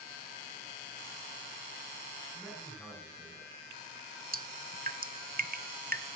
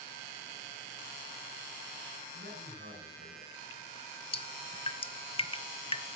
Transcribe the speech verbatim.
Merci, how I just did it.